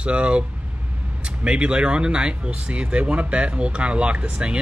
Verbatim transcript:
So maybe later on tonight, we'll see if they want to bet and we'll kind of lock this thing in.